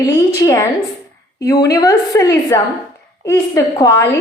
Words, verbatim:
religions, universalism is the quality